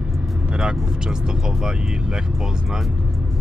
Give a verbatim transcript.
Raków Częstochowa i Lech Poznań.